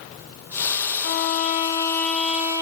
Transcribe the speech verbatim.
(no speech)